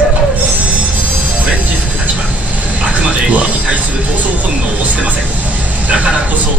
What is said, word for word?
オレンジ服たちはあくまで火に対する闘争本能を捨てません。だからこそ